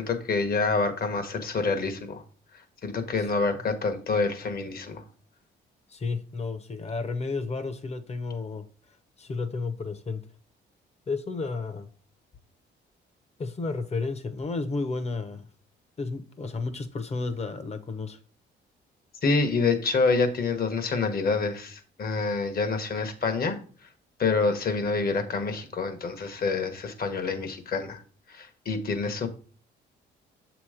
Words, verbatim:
Siento que ella abarca más el surrealismo. Siento que no abarca tanto el feminismo. Sí, no, sí. A Remedios Varo sí la tengo, sí la tengo presente. Es una, es una referencia, ¿no? Es muy buena. Es, o sea, muchas personas la, la conocen. Sí, y de hecho ella tiene dos nacionalidades. Eh, ya nació en España, pero se vino a vivir acá a México, entonces es española y mexicana. Y tiene su